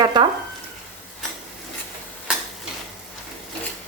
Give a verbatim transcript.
आता